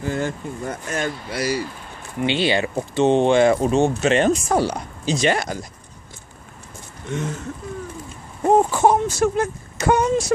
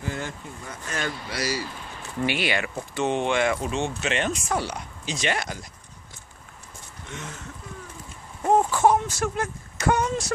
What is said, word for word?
ner och då, och då bränns alla ihjäl. Åh, kom solen, kom solen.